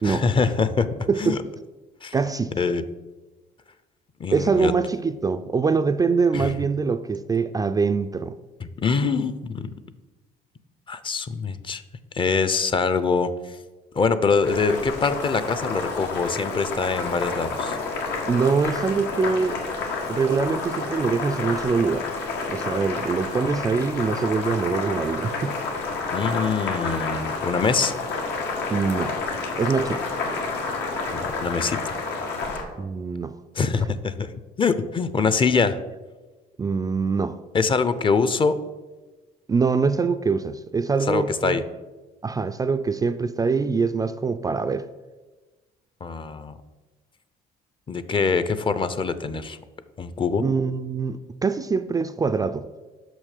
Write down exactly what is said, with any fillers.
No, casi. Eh, Es mm, algo yo- más chiquito, o bueno, depende más bien de lo que esté adentro. Mm, a su mecha. Es algo. Bueno, pero ¿de qué parte de la casa lo recojo? Siempre está en varios lados. No es algo que regularmente siempre lo dejas en un solo lugar. O sea, lo pones ahí y no se vuelve a mover en la vida. Mm, una mesa, No, es más chico. una mesita, No, una silla. no, Es algo que uso, no, no es algo que usas. Es es algo que algo está ahí. que, ajá, es algo que siempre está ahí y es más como para ver. Ah, ¿de qué, qué forma suele tener? ¿Un cubo? Mm, casi siempre es cuadrado.